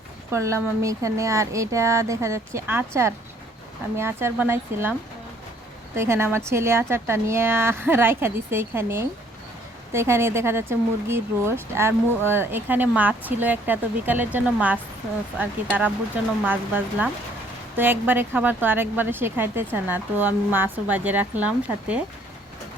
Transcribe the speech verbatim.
করলাম আমি এখানে। আর এটা দেখা যাচ্ছে আচার, আমি আচার বানাইছিলাম। তো এখানে আমার ছেলে আচারটা নিয়ে রাইখা দিছে এইখানেই। তো এখানে দেখা যাচ্ছে মুরগির রোস্ট। আর এখানে মাছ ছিল একটা, তো বিকালের জন্য মাছ আর কি তার আব্বুর জন্য মাছ ভাজলাম। তো একবারে খাবার তো আরেকবারে সে খাইতেছে না, তো আমি মাছও বাজে রাখলাম সাথে।